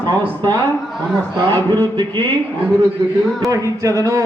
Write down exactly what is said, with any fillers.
సంస్థ అభివృద్ధికి అభివృద్ధికి నిర్వహించదను.